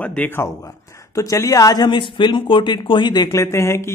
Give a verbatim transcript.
देखा होगा। तो चलिए आज हम इस फिल्म कोटेड को ही देख लेते हैं कि